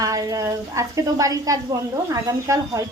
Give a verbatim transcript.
আর আজকে তো বাড়ির কাজ বন্ধ, আগামীকাল হয়তো